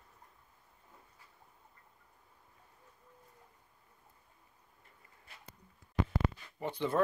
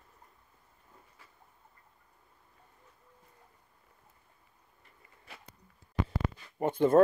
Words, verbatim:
What's the verdict?